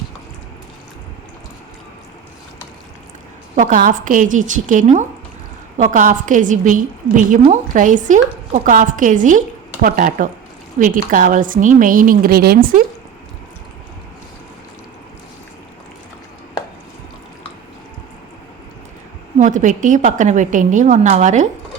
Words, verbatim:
ఒక half KG chicken, ఒక half KG బియ్య బియ్యము రైస్, ఒక హాఫ్ కేజీ పొటాటో. వీటికి కావాల్సిన మెయిన్ ఇంగ్రీడియంట్స్. మూత పెట్టి పక్కన పెట్టండి వన్ అవర్.